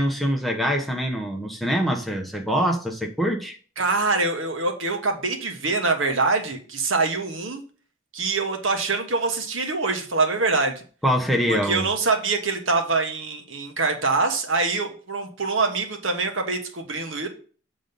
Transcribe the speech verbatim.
uns filmes legais também no, no cinema? Você gosta? Você curte? Cara, eu, eu, eu, eu acabei de ver, na verdade, que saiu um que eu tô achando que eu vou assistir ele hoje, pra falar a verdade. Qual seria Porque eu o... não sabia que ele tava em, em cartaz, aí eu, por, um, por um amigo também eu acabei descobrindo ele.